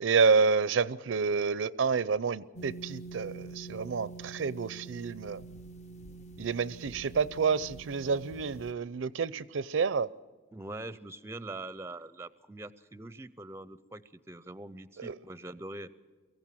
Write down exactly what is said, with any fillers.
Et euh, j'avoue que le, le un est vraiment une pépite. euh, C'est vraiment un très beau film. Il est magnifique. Je sais pas toi si tu les as vus et le- lequel tu préfères. Ouais, je me souviens de la, la, la première trilogie, quoi, le un, deux, trois, qui était vraiment mythique. Moi, j'ai adoré.